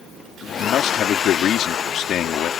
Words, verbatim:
You must have a good reason for staying away.